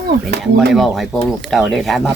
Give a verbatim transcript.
เป็นอย่างบ่ได้เว้าให้พวกลูกเต้าได้ถามมา